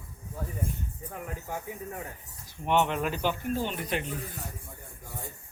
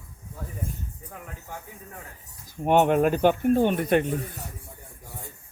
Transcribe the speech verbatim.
ആ വെള്ളടി പാർട്ടി ഉണ്ട് തോന്നുന്നു ഈ സൈഡിൽ.